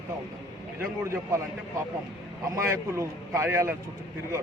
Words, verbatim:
ఉంటారు. నిజం కూడా చెప్పాలంటే పాపం అమాయకులు కార్యాలయం చుట్టూ తిరగరు.